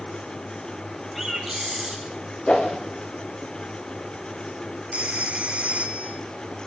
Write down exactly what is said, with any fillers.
(no speech)